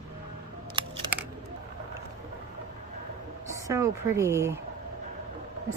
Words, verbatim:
So pretty.